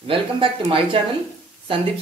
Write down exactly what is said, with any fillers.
Welcome back to my channel, Sandeep.